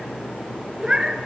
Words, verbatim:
(no speech)